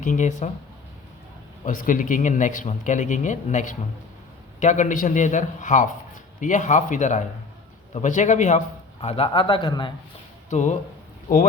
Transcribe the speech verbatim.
लिखेंगे ऐसा और इसको लिखेंगे नेक्स्ट मंथ। क्या लिखेंगे? Next month. क्या कंडीशन दिया इधर? हाफ। तो ये हाफ इधर आया तो बचेगा भी हाफ, आधा आधा करना है। तो ओवर